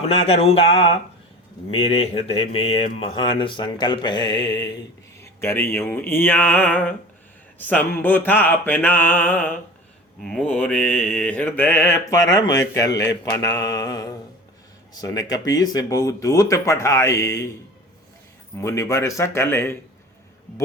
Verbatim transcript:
कामना करूँगा। मेरे हृदय में ये महान संकल्प है, करियूं इया शंभु थापना, मोरे हृदय परम कल्पना। सुन कपीस बहु दूत पठाए, मुनिवर सकल